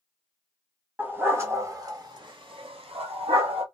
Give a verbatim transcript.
(no speech)